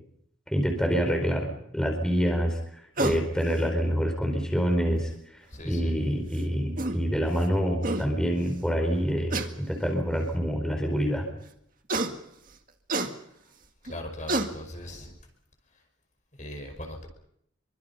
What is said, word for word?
que intentaría arreglar las vías, eh, tenerlas en mejores condiciones sí, y, sí. Y, y de la mano también por ahí eh, intentar mejorar como la seguridad. Claro, claro, entonces, eh, bueno,